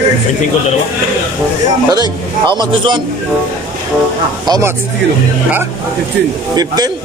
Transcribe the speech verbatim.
twenty-five dalawa. Tarik, how much this one? How much? Huh? fifteen. fifteen?